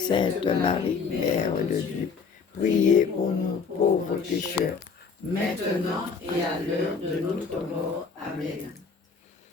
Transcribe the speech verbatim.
Sainte Marie, Mère de Dieu, priez pour nous pauvres pécheurs, maintenant et à l'heure de notre mort. Amen.